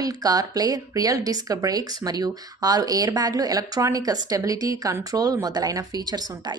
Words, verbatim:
CarPlay, real disc brakes మరియు ఆరు air బ్యాగ్లు, ఎలక్ట్రానిక్ స్టెబిలిటీ కంట్రోల్ మొదలైన ఫీచర్స్ ఉంటాయి.